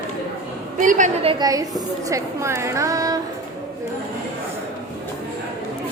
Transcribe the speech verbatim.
Bill ಬಂದಿದೆ guys, check ಮಾಡೋಣ.